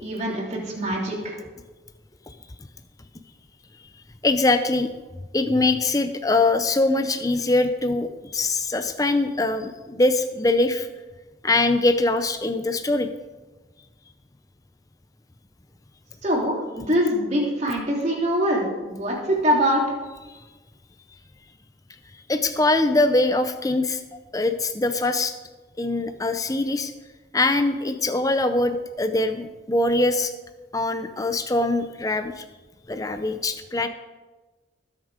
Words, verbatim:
even if it's magic. Exactly. It makes it uh, so much easier to suspend uh, disbelief and get lost in the story. So, this big fantasy novel, what's it about? It's called The Way of Kings. It's the first in a series, and it's all about uh, their warriors on a storm rav- ravaged planet.